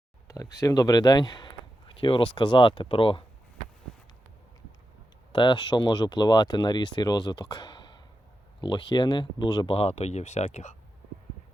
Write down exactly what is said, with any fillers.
Так, всім добрий день. Хотів розказати про те, що може впливати на ріст і розвиток лохини. Дуже багато є всяких